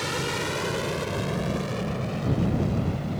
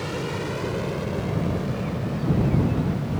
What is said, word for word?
(no speech)